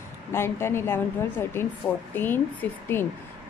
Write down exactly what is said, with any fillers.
nine, ten, eleven, twelve, thirteen, fourteen, fifteen.